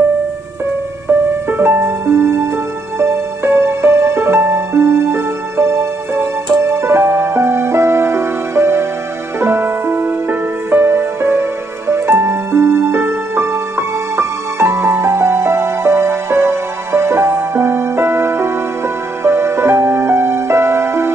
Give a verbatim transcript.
(no speech)